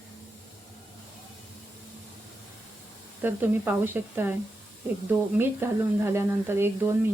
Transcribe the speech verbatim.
तर तुम्ही पाहू शकताय एक दो मीठ घालून झाल्यानंतर एक दोन मिनिट